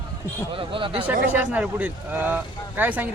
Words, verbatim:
दिशा कशी असणार पुढील काय सांगितलं